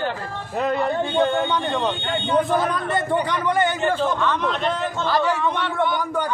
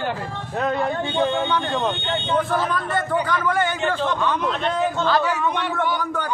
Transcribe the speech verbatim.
মুসলমানদের দোকান বলে এইগুলো সব আমাদের আজ এই দোকানগুলো বন্ধ আছে।